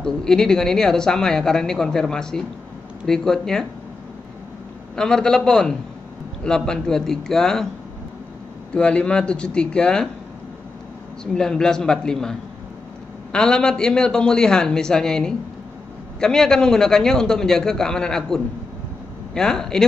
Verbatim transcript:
Ini dengan ini harus sama ya, karena ini konfirmasi. Berikutnya nomor telepon delapan dua tiga dua lima tujuh tiga sembilan empat lima. Alamat email pemulihan misalnya ini. Kami akan menggunakannya untuk menjaga keamanan akun. Ya, ini